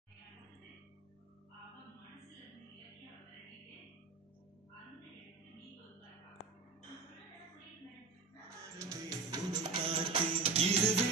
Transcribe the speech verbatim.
இரு